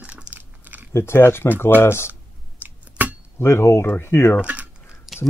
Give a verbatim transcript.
the attachment glass lid holder here. So